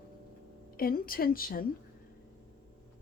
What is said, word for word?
intention